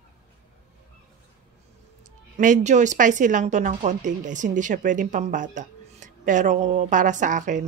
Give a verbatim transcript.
Medyo spicy lang to ng konti guys. Hindi siya pwedeng pambata. Pero para sa akin,